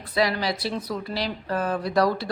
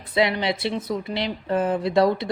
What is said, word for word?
and matching suit ने without